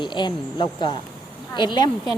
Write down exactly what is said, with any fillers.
แอนแล้วก็เอ็ดแลมแค่